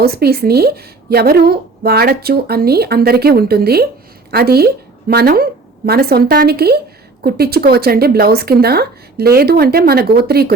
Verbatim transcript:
Blouse పీస్ని ఎవరు వాడచ్చు అని అందరికీ ఉంటుంది. అది మనం మన సొంతానికి కుట్టించుకోవచ్చండి బ్లౌజ్ కింద. లేదు అంటే మన గోత్రీకులు